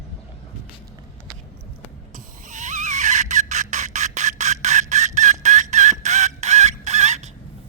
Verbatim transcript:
(no speech)